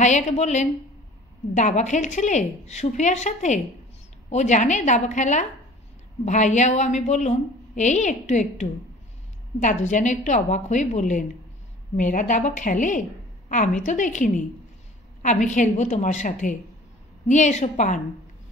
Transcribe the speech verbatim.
ভাইয়াকে বললেন, দাবা খেলছিলে সুফিয়ার সাথে? ও জানে দাবা খেলা? ভাইয়া ও আমি বললুম, এই একটু একটু। দাদু যেন একটু অবাক হয়ে বললেন, মেয়েরা দাবা খেলে? আমি তো দেখিনি। আমি খেলবো তোমার সাথে। নিয়ে এসো পান।